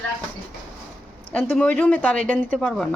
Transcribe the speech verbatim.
তুমি ওই রুমে তার এটা নিতে পারবা না।